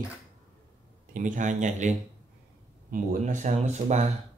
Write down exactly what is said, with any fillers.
thì mic hai nhảy lên, muốn nó sang mic số ba